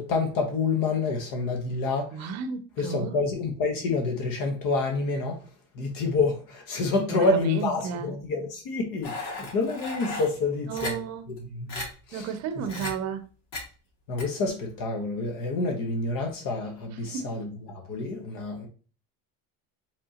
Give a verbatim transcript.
ottanta pullman che sono andati là. Questo è un, paesi- un paesino di trecento anime, no? Di tipo, si sono trovati in base. Veramente? Sì, non l'avevo vista sta tizia. No, no, questa mi mancava. No, questo è spettacolo, è una di un'ignoranza abissale di Napoli, una